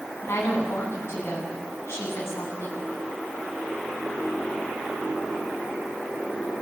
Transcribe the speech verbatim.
I don't want you to go, she said softly.